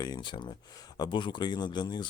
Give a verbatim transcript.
українцями. Або ж Україна для них